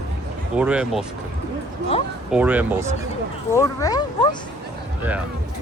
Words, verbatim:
Orwell Mosque. 어? Orwell Mosque. Orwell Mosque? Yeah.